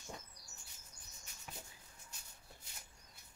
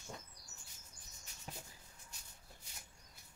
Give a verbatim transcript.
(no speech)